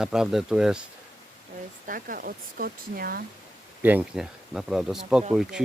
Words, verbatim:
Naprawdę tu jest... To jest taka odskocznia. Pięknie, naprawdę. Spokój, cicho.